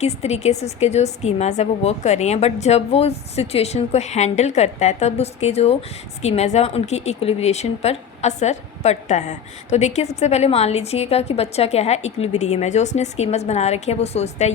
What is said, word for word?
किस तरीके से उसके जो स्कीमाज़ है वो वर्क कर रही हैं, बट जब वो सिचुएशन को हैंडल करता है तब उसके जो स्कीमाज़ हैं उनकी इक्विलिब्रिएशन पर असर पड़ता है। तो देखिए सबसे पहले मान लीजिएगा कि बच्चा क्या है, इक्विलिब्रियम है। जो उसने स्कीमाज़ बना रखी है वो सोचता है